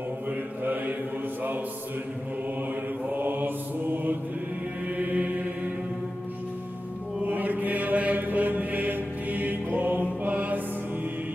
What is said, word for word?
Convertei-vos ao Senhor vosso Deus, porque Ele é clemente e compassivo.